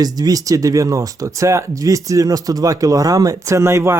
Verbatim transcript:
двісті дев'яносто. Це двісті дев'яносто два кілограми. Це найважче.